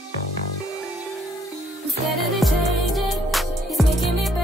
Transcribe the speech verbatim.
Instead of the change